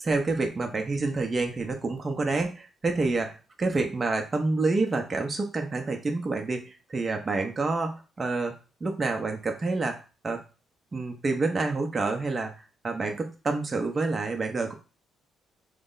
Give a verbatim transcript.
theo cái việc mà bạn hy sinh thời gian thì nó cũng không có đáng. Thế thì cái việc mà tâm lý và cảm xúc căng thẳng tài chính của bạn đi, thì bạn có uh, lúc nào bạn cảm thấy là uh, tìm đến ai hỗ trợ, hay là uh, bạn có tâm sự với lại bạn đời của